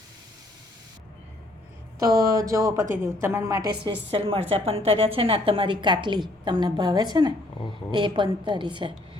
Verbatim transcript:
તો જો પતિદેવ તમારા માટે સ્પેશિયલ મરચાં પણ તર્યા છે ને, આ તમારી કાટલી તમને ભાવે છે ને, એ પણ તરી છે.